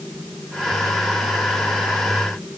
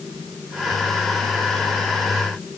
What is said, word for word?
(no speech)